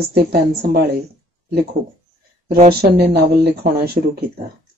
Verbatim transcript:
ਤੇ ਪੈਨ ਸੰਭਾਲੇ। ਲਿਖੋ। ਰੌਸ਼ਨ ਨੇ ਨਾਵਲ ਲਿਖਾਉਣਾ ਸ਼ੁਰੂ ਕੀਤਾ।